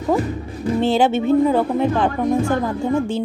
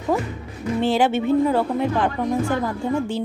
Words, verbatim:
মেয়েরা বিভিন্ন রকমের পারফরমেন্সের মাধ্যমে দিন